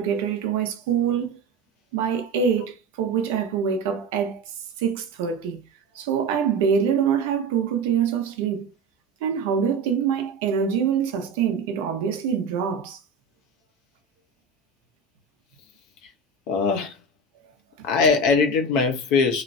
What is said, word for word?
get ready to my school by eight, for which I have to wake up at six thirty. So I barely do not have two to three hours of sleep. And how do you think my energy will sustain? It obviously drops. Uh, I edited my face